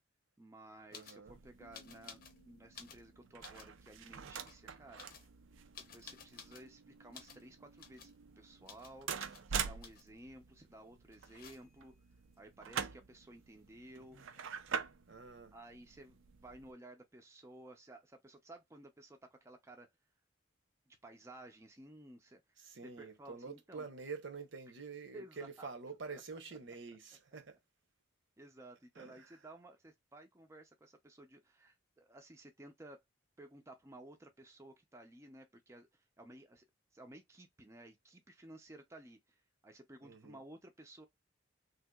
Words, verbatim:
Mas uhum. se eu for pegar na, nessa empresa que eu tô agora, que é alimentícia, cara, você precisa explicar umas três, quatro vezes pro pessoal, se dá um exemplo, se dá outro exemplo, aí parece que a pessoa entendeu, uhum. aí você vai no olhar da pessoa, se a, se a pessoa, sabe quando a pessoa tá com aquela cara de paisagem, assim, você, sim, você tô assim, no outro então... planeta, não entendi o que ele falou, pareceu chinês. Exato, então aí você dá uma, você vai e conversa com essa pessoa, de, assim, você tenta perguntar para uma outra pessoa que tá ali, né, porque é uma, é uma equipe, né, a equipe financeira tá ali, aí você pergunta uhum. para uma outra pessoa